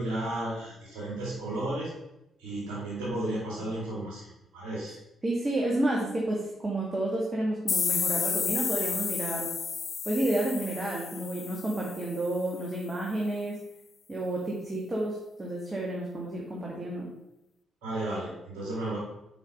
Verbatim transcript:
ya diferentes colores y también te podría pasar la información, ¿te parece? Sí, sí, es más, es que pues como todos dos queremos como mejorar la cocina, podríamos mirar pues ideas en general, como irnos compartiendo, no sé, imágenes eh, o tipsitos, entonces chévere, nos podemos ir compartiendo. Vale, vale. Entonces me